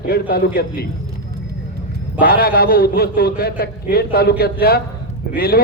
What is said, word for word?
खेड तालुक्यातली बारा गावं उद्ध्वस्त होत आहेत. त्या खेड तालुक्यातल्या रेल्वे